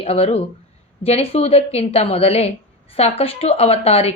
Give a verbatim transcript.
ಅವರು ಜನಿಸುವುದಕ್ಕಿಂತ ಮೊದಲೇ ಸಾಕಷ್ಟು ಅವತಾರಿಕ